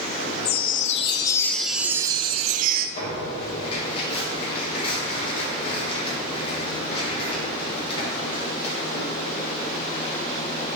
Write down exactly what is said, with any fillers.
(no speech)